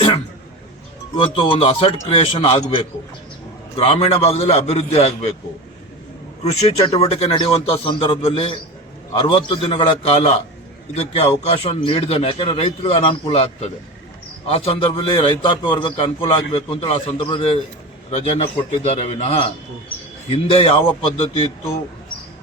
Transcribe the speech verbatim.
ಇವತ್ತು ಒಂದು asset creation ಆಗಬೇಕು, ಗ್ರಾಮೀಣ ಭಾಗದಲ್ಲಿ ಅಭಿವೃದ್ಧಿ ಆಗಬೇಕು. ಕೃಷಿ ಚಟುವಟಿಕೆ ನಡೆಯುವಂತಹ ಸಂದರ್ಭದಲ್ಲಿ ಅರವತ್ತು ದಿನಗಳ ಕಾಲ ಇದಕ್ಕೆ ಅವಕಾಶ ನೀಡಿದ್ದಾನೆ. ಯಾಕಂದ್ರೆ ರೈತರಿಗೆ ಅನಾನುಕೂಲ ಆಗ್ತದೆ. ಆ ಸಂದರ್ಭದಲ್ಲಿ ರೈತಾಪಿ ವರ್ಗಕ್ಕೆ ಅನುಕೂಲ ಆಗಬೇಕು ಅಂತ ಆ ಸಂದರ್ಭದಲ್ಲಿ ರಜೆಯನ್ನು ಕೊಟ್ಟಿದ್ದಾರೆ ವಿನಃ ಹಿಂದೆ ಯಾವ ಪದ್ಧತಿ ಇತ್ತು